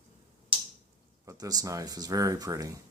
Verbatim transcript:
But this knife is very pretty.